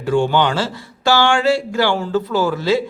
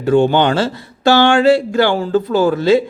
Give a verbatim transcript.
ബെഡ്റൂമാണ്. താഴെ ഗ്രൗണ്ട് ഫ്ലോറിൽ